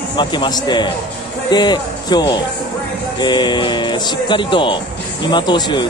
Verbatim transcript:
負けまして、で今日、えー、しっかりと美馬投手